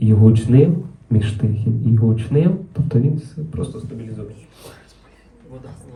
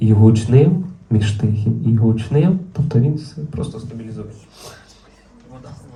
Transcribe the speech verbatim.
і гучним, між тихим і гучним, тобто він все просто стабілізується. Вода.